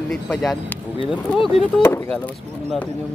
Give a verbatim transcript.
Lit pa dyan. Okay na to, okay na to. Teka, labas muna natin yung